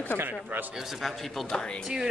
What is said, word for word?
It's kind of depressing. It was about people dying. Dude.